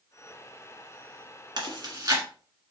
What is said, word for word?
(no speech)